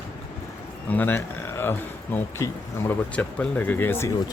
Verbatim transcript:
അങ്ങനെ നോക്കി നമ്മളിപ്പോൾ ചെപ്പലിൻ്റെ ഒക്കെ കേസ് ചോദിച്ചു.